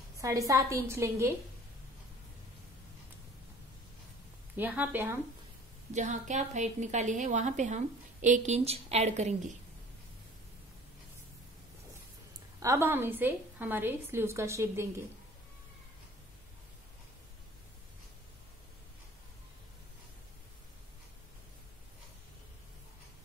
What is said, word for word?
साढ़े सात इंच लेंगे। यहाँ पे हम जहां क्या हाइट निकाली है वहां पे हम एक इंच ऐड करेंगे। अब हम इसे हमारे स्लीव्स का शेप देंगे।